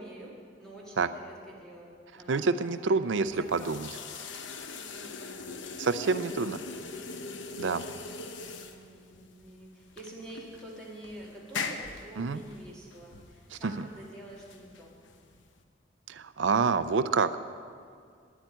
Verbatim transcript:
верю, но очень Так. редко делаю. Но ведь это не трудно, если подумать. Совсем не трудно? Да. Если мне их кто-то не готовит, то мне Мгм. не весело. А когда делаешь не то. А, вот как.